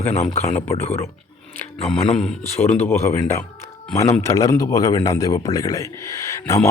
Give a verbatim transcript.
நாம் காணப்படுகிறோம். நாம் மனம் சோர்ந்து போக வேண்டாம், மனம் தளர்ந்து போக வேண்டாம். தேவ பிள்ளைகளை நாம்